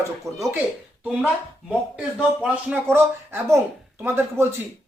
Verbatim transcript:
যোগাযোগ করবে। ওকে, তোমরা মক টেস্ট দাও, পড়াশোনা করো এবং তোমাদেরকে বলছি